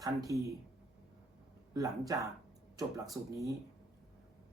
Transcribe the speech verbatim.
ทันทีหลังจากจบหลักสูตรนี้